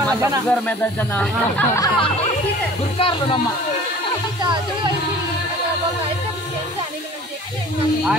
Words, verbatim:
Medalya na. Good Carlo naman.